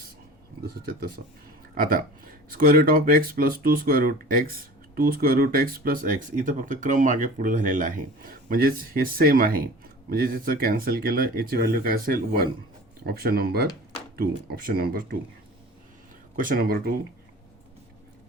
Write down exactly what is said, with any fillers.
जसंच्या तसं. आता square route of x plus two square route x, to square route x plus x, इथं फक्त क्रम मागे पुढे झालेला आहे, म्हणजेच हे सेम आहे. म्हणजे ज्याचं कॅन्सल केलं याची व्हॅल्यू काय असेल one. Option number two. Option number two. Question number two.